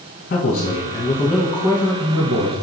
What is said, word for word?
apples in, and with a little quiver in her voice.